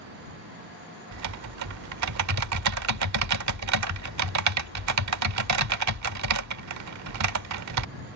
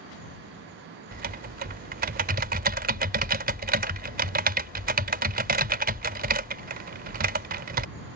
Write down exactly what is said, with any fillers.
(no speech)